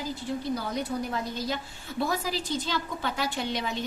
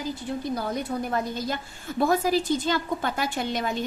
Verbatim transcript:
सारी चीज़ों की नॉलेज होने वाली है या बहुत सारी चीज़ें आपको पता चलने वाली है।